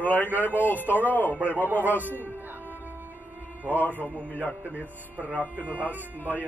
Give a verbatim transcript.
Legg deg på Olstaga og bli med på festen. Det var som om hjertet mitt sprakk under festen da